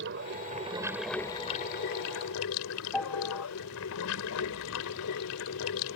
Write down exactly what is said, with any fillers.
(no speech)